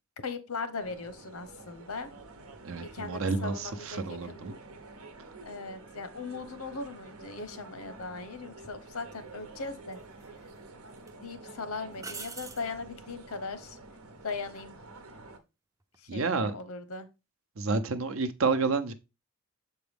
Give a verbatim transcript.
kayıplar da veriyorsun aslında. Evet, Eee, kendini moralmen savunmakta sıfır gerekiyor. olurdum. Evet, yani umudun olur muydu yaşamaya dair yoksa zaten öleceğiz de deyip salar mıydın ya da dayanabildiğim kadar dayanayım şey mi Ya olurdu? zaten o ilk dalgadan c-